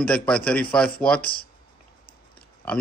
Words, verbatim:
deck by thirty-five watts.